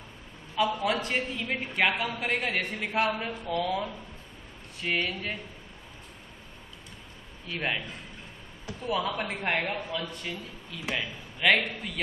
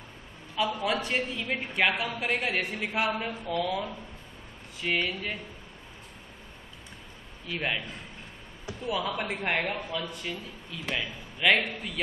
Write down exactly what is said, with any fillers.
अब on change event क्या काम करेगा, जैसे लिखा हमने ऑन चेंज इवेंट, तो वहां पर लिखा आएगा ऑन चेंज इवेंट, राइट। तो